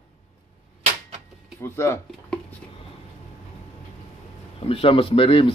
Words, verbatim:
תפוסה חמישה מסמרים,